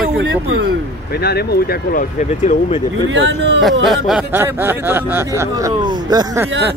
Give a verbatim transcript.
ulimă! Păi n-are mă, uite acolo, crevețele umede. Iuliano, ăla pe ce ai pus, că nu știu, Iuliano!